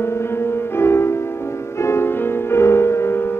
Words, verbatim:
(no speech)